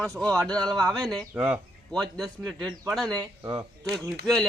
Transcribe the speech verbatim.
માણસ ઓર્ડર આલવા આવે ને પાંચ દસ મિનિટ રેટ પડે ને તો એક રૂપિયો લે